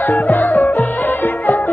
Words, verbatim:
(no speech)